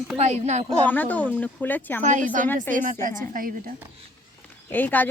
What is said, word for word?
Five না, ও আমরা তো খুলেছি, আমাদের সেম একটা এসেছে ফাইভ। এটা এই কাজ